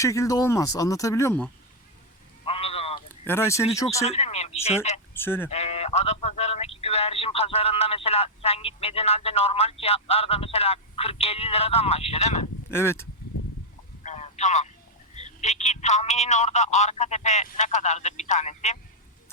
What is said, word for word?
Bu şekilde olmaz. Anlatabiliyor muyum? Anladım abi. Eray seni çok sev... Şeyde, söyle. E, Adapazarı'ndaki güvercin pazarında mesela sen gitmediğin halde normal fiyatlarda mesela kırk elli liradan başlıyor değil mi? Evet. E, tamam. Peki tahminin orada arka tepe ne kadardır bir tanesi?